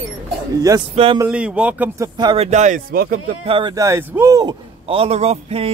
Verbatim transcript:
Yes, family, welcome to paradise. Welcome to paradise. Woo! All the rough pain.